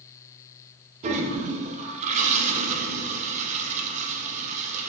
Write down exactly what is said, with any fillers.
(no speech)